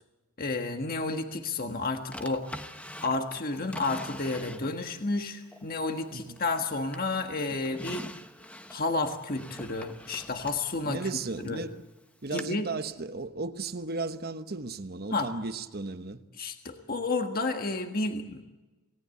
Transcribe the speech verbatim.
e, Neolitik sonu, artık o artı ürün artı değere dönüşmüş. Neolitikten sonra e, bir halaf kültürü, işte Hassuna Neresi? Ne? kültürü Birazcık daha gibi. işte o, o kısmı birazcık anlatır mısın bana? O tam Ha, geçiş dönemini. işte o- orada e, bir